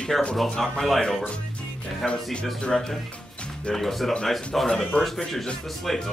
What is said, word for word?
Be careful, don't knock my light over. And have a seat this direction. There you go, sit up nice and tall. Now the first picture is just the slate.